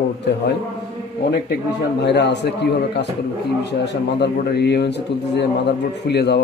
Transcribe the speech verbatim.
করতে হয়। অনেক টেকনিশিয়ান ভাইরা আছে কিভাবে কাজ করবে কি বিষয় আসে, মাদারবোর্ডের ইএমএনসি তুলতে যে মাদারবোর্ড ফুলে যাওয়া